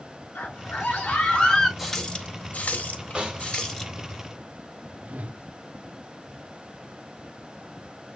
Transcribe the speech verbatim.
(no speech)